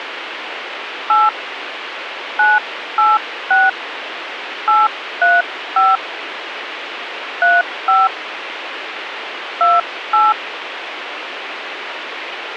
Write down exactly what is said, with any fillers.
(no speech)